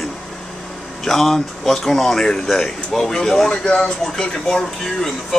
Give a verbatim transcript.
John, what's going on here today? What are we doing? Good morning, guys. We're cooking barbecue and the